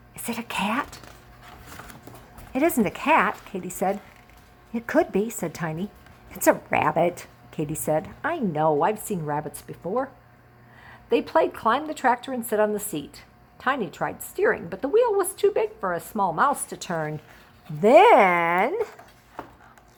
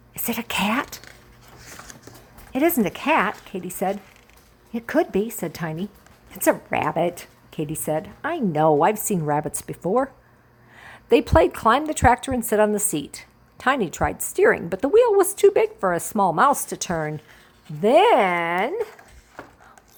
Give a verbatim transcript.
Is it a cat? It isn't a cat, Katie said. It could be, said Tiny. It's a rabbit, Katie said. I know, I've seen rabbits before. They played climb the tractor and sit on the seat. Tiny tried steering, but the wheel was too big for a small mouse to turn. Then,